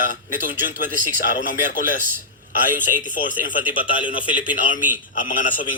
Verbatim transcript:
uh, nitong June twenty-sixth, araw ng Miyerkules. Ayon sa eighty-fourth Infantry Battalion ng Philippine Army, ang mga nasawing